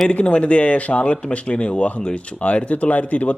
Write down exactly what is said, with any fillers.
American വനിതയായ Charlotte മെഷ്ലിനെ വിവാഹം കഴിച്ചു. ആയിരത്തി തൊള്ളായിരത്തി ഇരുപത്തി